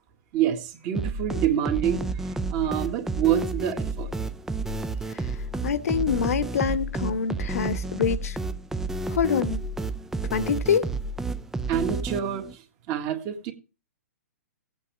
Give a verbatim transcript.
Yes, beautiful, demanding, uh, but worth the effort. I think my plant count has reached, hold on, twenty-three? Amateur, I have fifty.